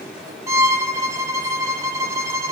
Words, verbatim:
(no speech)